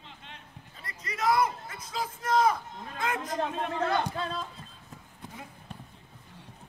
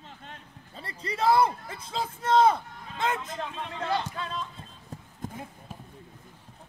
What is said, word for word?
Janik Kino, entschlossener! Mensch!